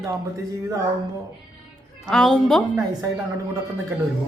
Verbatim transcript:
ദാമ്പത്യ ജീവിതം ആവുമ്പോൾ ആവുമ്പോൾ നൈസായിട്ട് അങ്ങോട്ടും ഇങ്ങോട്ടൊക്കെ നിൽക്കേണ്ടി വരും.